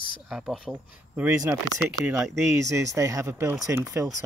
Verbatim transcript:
uh, bottle. The reason I particularly like these is they have a built-in filter.